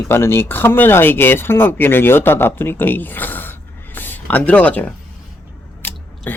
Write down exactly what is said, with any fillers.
그러니까는 이 카메라 이게 삼각비를 여기다 놔두니까 이게 안 들어가져요.